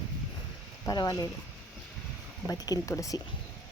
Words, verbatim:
పర్వాలేదు, బతికింది తులసి.